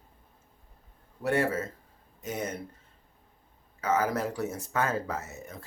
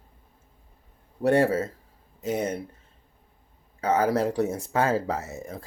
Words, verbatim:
whatever, and are automatically inspired by it.